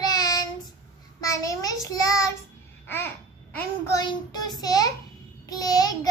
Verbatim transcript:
friends, my name is Lux and I'm going to say clay